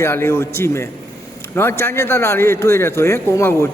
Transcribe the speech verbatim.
ရာလေးကိုကြည့်မယ်เนาะကြမ်းကြက်တတ်တာလေးတွေ့တယ်ဆိုရင်ကိုမကို